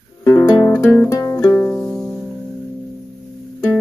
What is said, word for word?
(no speech)